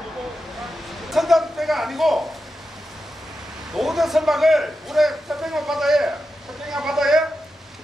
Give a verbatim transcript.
천장대가 아니고 노후대 선박을 올해 태평양 바다에 태평양 바다에